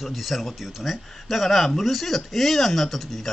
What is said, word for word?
実際のこと言うとね。だからブルース・リーだって映画になった時に